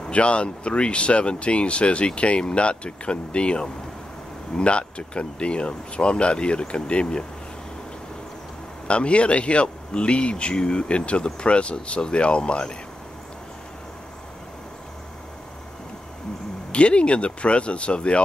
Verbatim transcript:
John three seventeen says he came not to condemn. Not to condemn. So I'm not here to condemn you. I'm here to help lead you into the presence of the Almighty. Getting in the presence of the